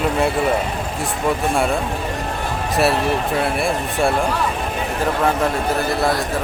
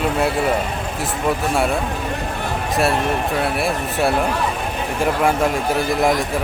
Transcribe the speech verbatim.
మేకలు తీసుకుపోతున్నారు. ఒకసారి చూడండి దృశ్యాలు. ఇతర ప్రాంతాలు, ఇతర జిల్లాలు, ఇతర